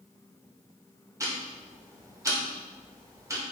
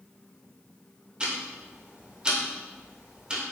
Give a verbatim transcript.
(no speech)